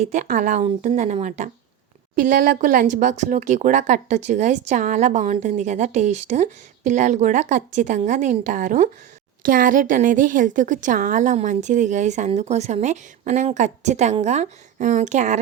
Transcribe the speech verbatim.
అయితే అలా ఉంటుందన్నమాట. పిల్లలకు లంచ్ బాక్స్లోకి కూడా కట్టొచ్చు గైస్, చాలా బాగుంటుంది కదా టేస్ట్. పిల్లలు కూడా ఖచ్చితంగా తింటారు. క్యారెట్ అనేది హెల్త్కు చాలా మంచిది గైస్, అందుకోసమే మనం ఖచ్చితంగా క్యారెట్